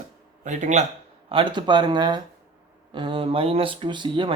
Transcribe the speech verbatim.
ரைட்டுங்களா. அடுத்து பாருங்கள் மைனஸ் டூ சிஏ